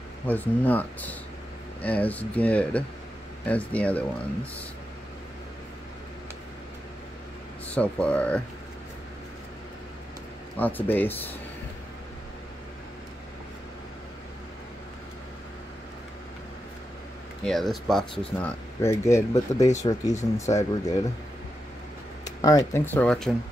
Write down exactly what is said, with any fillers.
was not as good as the other ones so far. Lots of bass. Yeah, this box was not very good, but the bass rookies inside were good. Alright, thanks for watching.